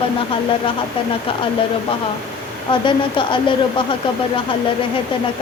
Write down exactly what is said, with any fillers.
पनहल रहा तनक अलर बहा अदनक अलर बहा कबर हल रह तनक